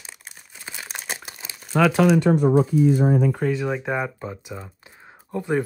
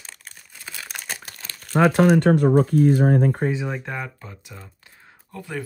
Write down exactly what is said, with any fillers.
Not a ton in terms of rookies or anything crazy like that, but uh, hopefully